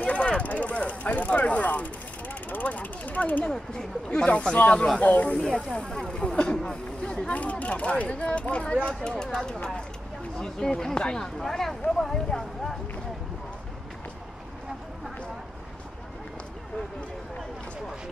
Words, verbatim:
还有还有二个啊！我想吃放盐那个不行，又想吃啊，这么高。就是他们那个那个放了两盒，对，开心了。两两盒吧，还有两盒。两盒拿着。